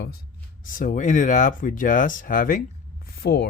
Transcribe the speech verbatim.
So we ended up with just having four.